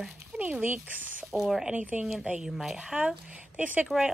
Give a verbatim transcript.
any leaks or anything that you might have. They stick right